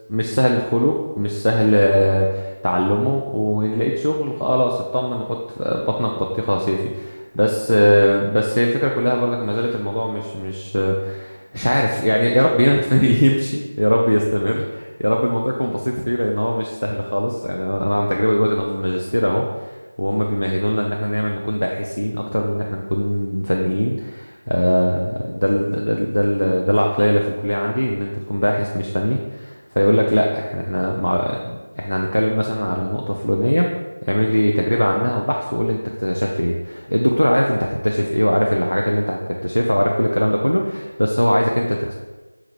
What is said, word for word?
مش سهل دخوله، مش سهل آه، تعلمه، وإن لقيت شغل خلاص اطمن وحط بطنك في بطيخة صيفي. بس آه، بس هي الفكرة كلها برضك ما زالت الموضوع مش مش آه، مش عارف يعني. يا رب ينفذ يمشي، يا رب يستمر، يا رب الموضوع يكون بسيط فيه، لأن هو مش سهل خالص. يعني أنا أنا عن تجربة دلوقتي إنه في الماجستير أهو، وهم بيمهدونا إن إحنا نعمل نكون باحثين أكتر من إن إحنا نكون فنيين. آه، ده ال- ده ال- ده ال- ده العقلية اللي في الكلية عندي، إن أنت تكون باحث مش فني. فيقول لك لا، إحنا إحنا مع إحنا هنتكلم مثلا على النقطة الفلانية، اعمل لي تجربة عنها وبحث وقول لي أنت اكتشفت إيه. الدكتور عارف أنت هتكتشف إيه، وعارف الحاجات اللي أنت هتكتشفها، وعارف كل الكلام ده كله، بس هو عايزك أنت تكتب.